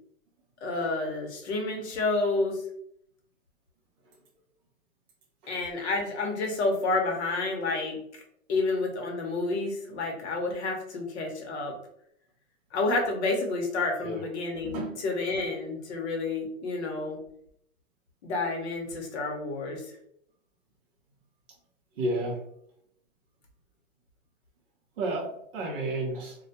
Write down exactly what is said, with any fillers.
uh, streaming shows, and I I'm just so far behind. Like even with on the movies, like I would have to catch up. I would have to basically start from the Yeah. beginning to the end to really, you know, dive into Star Wars. Yeah. Well, I mean,